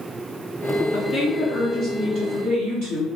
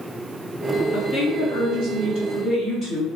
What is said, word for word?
A thing that urges me to forget YouTube